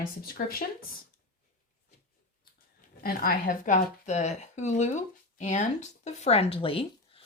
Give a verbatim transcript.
my subscriptions. And I have got the Hulu and the Friendly.